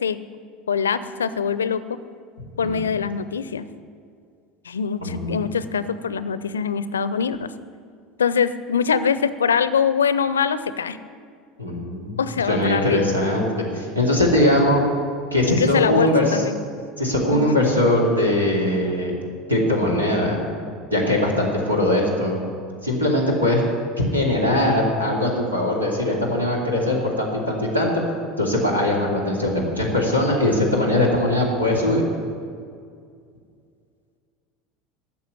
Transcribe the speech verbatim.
se colapsa, se vuelve loco por medio de las noticias. En muchos, en muchos casos por las noticias en Estados Unidos. Entonces, muchas veces por algo bueno o malo se cae. Mm, o sea, suena interesante. Entonces, digamos que si sos, un invers si sos un inversor de criptomonedas, ya que hay bastante foro de esto, simplemente puedes generar algo a tu favor, de decir, esta moneda va a crecer por tanto y tanto y tanto, entonces va a haber una atención de muchas personas y de cierta manera esta moneda puede subir.